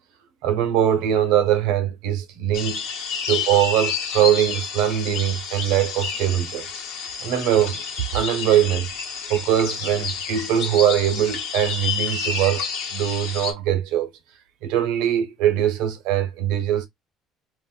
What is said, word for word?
Urban poverty, on the other hand, is linked to overcrowding, slum living, and lack of stable jobs. Unemploy- Unemployment occurs when people who are able and willing to work do not get jobs. It only reduces an individual's